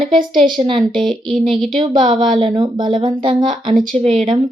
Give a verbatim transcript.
manifestation అంటే ఈ negative భావాలను బలవంతంగా అణిచివేయడం